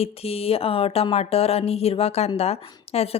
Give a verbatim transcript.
मेथी, टमाटर आणि हिरवा कांदा याचं